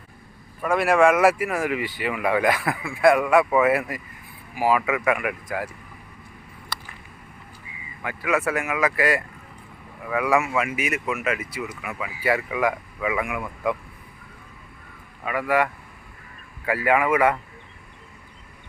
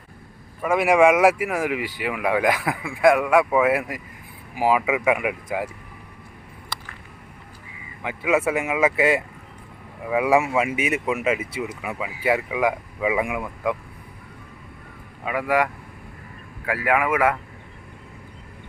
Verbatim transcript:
ഇവിടെ പിന്നെ വെള്ളത്തിനൊന്നൊരു വിഷയം ഉണ്ടാവില്ല. വെള്ളം പോയെന്ന് മോട്ടർ ഇട്ടാണ്ട് അടിച്ചാൽ മതി. മറ്റുള്ള സ്ഥലങ്ങളിലൊക്കെ വെള്ളം വണ്ടിയിൽ കൊണ്ട് അടിച്ചു കൊടുക്കണം, പണിക്കാർക്കുള്ള വെള്ളങ്ങൾ മൊത്തം. അവിടെ എന്താ കല്യാണ വീടാ?